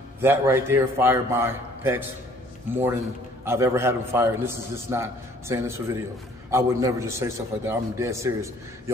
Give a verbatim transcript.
That right there fired my pecs more than I've ever had them fired. And this is just not saying this for video. I would never just say stuff like that. I'm dead serious.